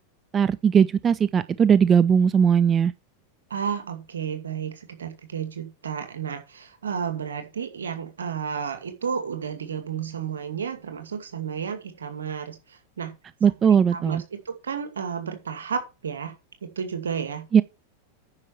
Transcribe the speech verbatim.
Sekitar tiga juta sih, Kak, itu udah digabung semuanya. Ah, oke, baik, sekitar tiga juta. Nah, eee, berarti yang, eee, itu udah digabung semuanya termasuk sama yang e-commerce. Nah, sama Betul betul. e-commerce itu kan, eee, bertahap ya, itu juga ya? Iya.